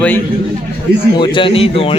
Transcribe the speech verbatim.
भाई मोचा नहीं धोने